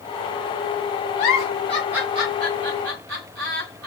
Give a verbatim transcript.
(no speech)